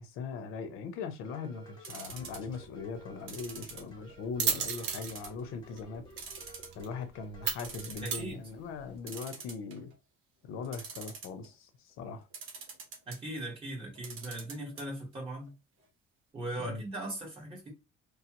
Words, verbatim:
بحسها رايقة، يمكن عشان الواحد ما كانش عامل عليه مسؤوليات ولا عليه مشغول ولا أي حاجة، معلوش التزامات، فالواحد كان حاسس بالدنيا. أكيد إنما دلوقتي الوضع اختلف خالص الصراحة. أكيد أكيد أكيد، لا الدنيا اختلفت طبعا، مم. وأكيد ده أثر في حاجات